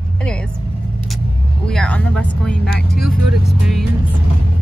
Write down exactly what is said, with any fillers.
Anyways, we are on the bus going back to Field Experience.